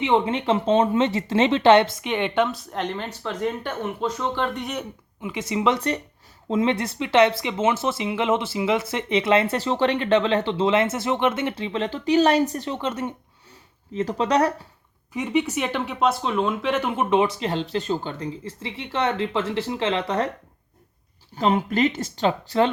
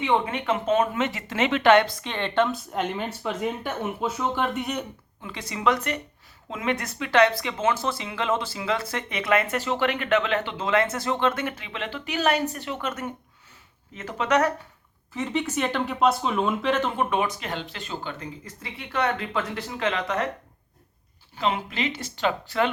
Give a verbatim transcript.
प्रति organic compound में जितने भी टाइप्स के एटम्स एलिमेंट्स प्रेजेंट है उनको शो कर दीजिए उनके सिंबल से। उनमें जिस भी टाइप्स के बॉन्ड्स हो, सिंगल हो तो सिंगल से एक लाइन से शो करेंगे, डबल है तो दो लाइन से शो कर देंगे, ट्रिपल है तो तीन लाइन से शो कर देंगे, ये तो पता है। फिर भी किसी एटम के पास कोई लोन पेयर है तो उनको डॉट्स की हेल्प से शो कर देंगे। इस तरीके का रिप्रेजेंटेशन कहलाता है कंप्लीट स्ट्रक्चरल